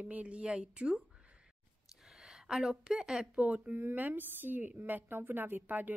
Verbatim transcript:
Emilia et tout. Alors, peu importe, même si maintenant vous n'avez pas de